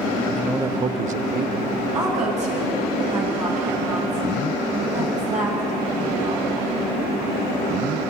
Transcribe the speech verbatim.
You know that book is okay? I'll go to one o'clock at once. That was last.